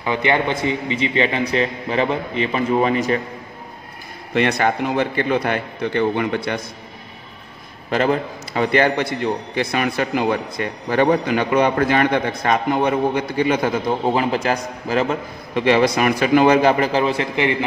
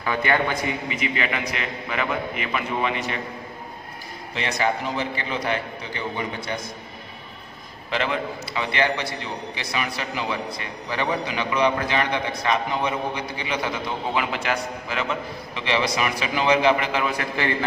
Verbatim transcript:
હવે ત્યાર પછી બીજી પેટર્ન છે, બરાબર, એ પણ જોવાની છે. તો અહીંયા સાતનો વર્ગ કેટલો થાય તો કે ઓગણપચાસ, બરાબર. હવે ત્યાર પછી જુઓ કે સડસઠનો વર્ગ છે, બરાબર. તો નકળો આપણે જાણતા હતા કે સાતનો વર્ગ વખત કેટલો થતો હતો ઓગણપચાસ, બરાબર. તો કે હવે સડસઠનો વર્ગ આપણે કરવો છે તો કઈ રીતના